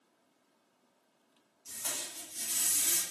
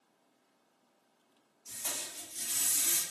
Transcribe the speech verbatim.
(no speech)